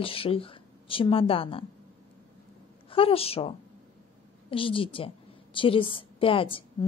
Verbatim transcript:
больших чемодана. Хорошо. Ждите. Через пять минут